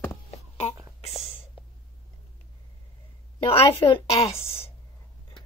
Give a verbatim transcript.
X. Now iPhone S.